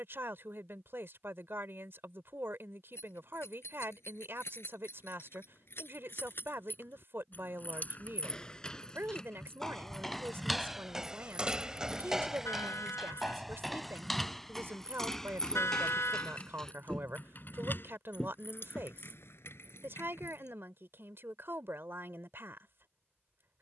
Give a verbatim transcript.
A child who had been placed by the guardians of the poor in the keeping of Harvey had, in the absence of its master, injured itself badly in the foot by a large needle. Early the next morning, when the host missed one of his lambs, he came to the room where his guests were sleeping. He was impelled by a feeling that he could not conquer, however, to look Captain Lawton in the face. The tiger and the monkey came to a cobra lying in the path.